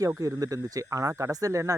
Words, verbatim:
Okay okay இருந்துட்டு இருந்துச்சு. ஆனால் கடைசியில் என்ன